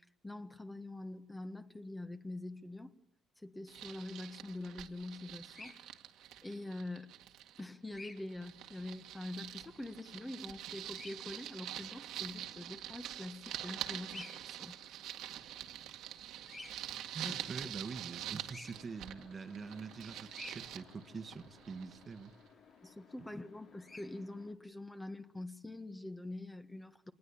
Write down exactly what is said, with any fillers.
Là, en travaillant un un atelier avec mes étudiants, c'était sur la rédaction de la lettre de motivation et heu, il y avait des, heu, il y avait enfin, j'ai l'impression que les étudiants, ils ont fait copier-coller alors que non, c'était juste des phrases classiques de l'intelligence artificielle. Ouais, bah, oui, heu, c'était la la l'intelligence artificielle qui avait copié sur ce qui existait, ouais. Surtout, par exemple, parce qu'ils ont mis plus ou moins la même consigne, j'ai donné, heu, une offre d'emploi